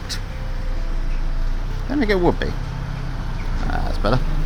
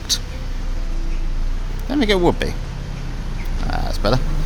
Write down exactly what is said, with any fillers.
I think it would be. Ah, that's better.